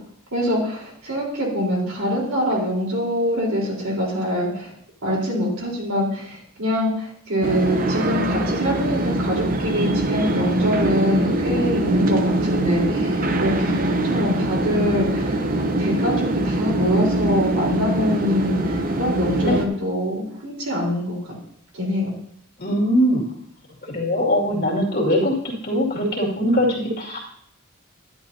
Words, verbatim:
그래서 생각해 보면 다른 나라 명절에 대해서 제가 잘 알지 못하지만 그냥 그 지금 같이 살고 있는 가족끼리 지내는 명절은 일일인 것 같은데 뭐 한국처럼 다들 대가족이 다 모여서 만나는 그런 네. 명절은 또 흔치 않은 것 같긴 해요. 음. 그래요? 어 나는 또 외국도 또 그렇게 온 가족이 다